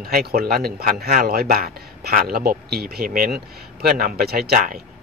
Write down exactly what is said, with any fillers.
ให้คนละ หนึ่งพันห้าร้อย บาทผ่านระบบ อี เพย์เมนต์ เพื่อนำไปใช้จ่าย